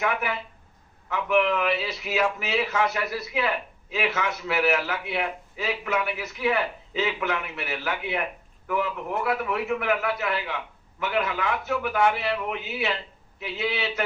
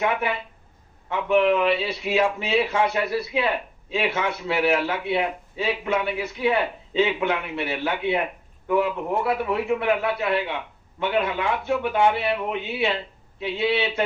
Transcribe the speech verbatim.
चाहते हैं। अब इसकी अपनी एक खासियत इसकी है, एक खास मेरे अल्लाह की है, एक प्लानिंग इसकी है, एक प्लानिंग मेरे अल्लाह की है। तो अब होगा तो वही जो मेरा अल्लाह चाहेगा, मगर हालात जो बता रहे हैं वो यही है कि ये